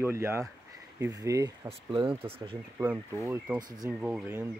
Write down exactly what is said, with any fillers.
olhar e ver as plantas que a gente plantou e estão se desenvolvendo.